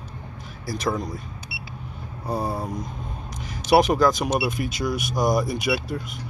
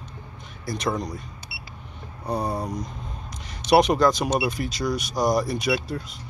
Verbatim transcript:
internally. Um, it's also got some other features, uh, injectors.